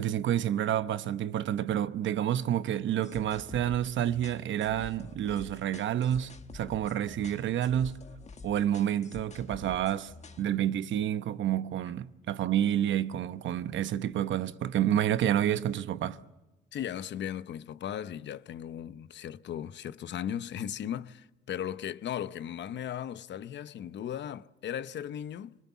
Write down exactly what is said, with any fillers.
veinticinco de diciembre era bastante importante, pero digamos como que lo que más te da nostalgia eran los regalos, o sea, como recibir regalos o el momento que pasabas del veinticinco como con la familia y como con ese tipo de cosas, porque me imagino que ya no vives con tus papás. Sí, ya no estoy viviendo con mis papás y ya tengo un cierto, ciertos años encima, pero lo que, no, lo que más me daba nostalgia, sin duda, era el ser niño,